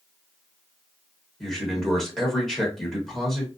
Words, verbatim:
You should endorse every check you deposit